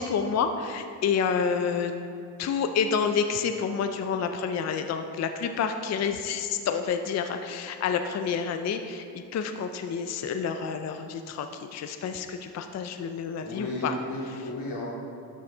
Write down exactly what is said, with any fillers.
pour moi et heu, tout est dans l'excès pour moi durant la première année. Donc la plupart qui résistent, on va dire, à la première année, ils peuvent continuer ce leur, heu, leur vie tranquille. Je sais pas, est-ce que tu partages le même avis ou pas? Oui, oui, oui, hein.